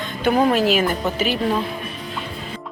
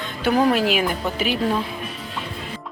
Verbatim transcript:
тому мені не потрібно